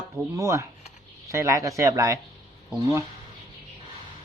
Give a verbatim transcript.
ผงนัวใส่หลายกระแซบหลายผงนัว